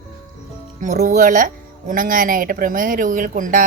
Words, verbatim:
മുറിവുകൾ ഉണങ്ങാനായിട്ട് പ്രമേഹ രോഗികൾക്കുണ്ടാ